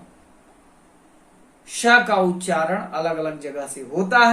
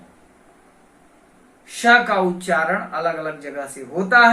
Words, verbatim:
श का उच्चारण अलग अलग जगह से होता है।